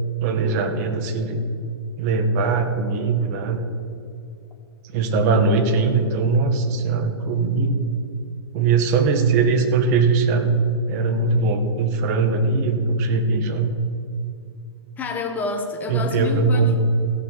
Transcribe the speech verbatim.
planejamento assim de levar comigo, nada. Eu estava à noite ainda, então, nossa senhora, comi, comia só besteira e esse pão de queijo recheado. Era muito bom, com frango ali, um pouco de requeijão. Cara, eu gosto. Eu gosto Tempero muito de pão de... bom.